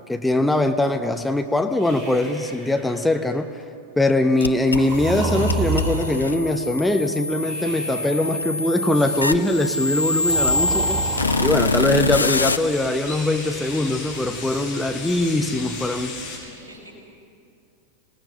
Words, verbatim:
que tiene una ventana que da hacia mi cuarto y bueno, por eso se sentía tan cerca, ¿no? Pero en mi, en mi miedo esa noche yo me acuerdo que yo ni me asomé, yo simplemente me tapé lo más que pude con la cobija, le subí el volumen a la música y bueno, tal vez el, el gato lloraría unos veinte segundos, ¿no? Pero fueron larguísimos para mí.